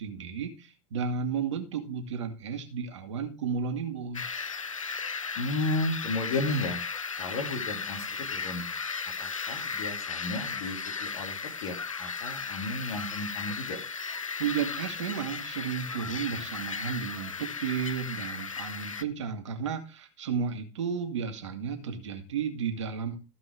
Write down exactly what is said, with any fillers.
tinggi dan membentuk butiran es di awan cumulonimbus. Hmm, kemudian nih ya, kalau hujan es itu turun, apakah biasanya diikuti oleh petir atau angin yang kencang juga? Hujan es memang sering turun bersamaan dengan petir dan angin kencang karena semua itu biasanya terjadi di dalam